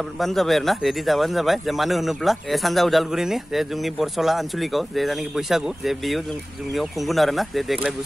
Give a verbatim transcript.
बानो जाबाय आरोना रेडि जाबानो जाबाय जे मानो होनोब्ला सानजा उदालगुरिनि जे जोंनि बरसला आनसलिकआव जे जानाखि बैसागु जे बेयो जोंनियाव खुंगोन आरोना जे देग्लाय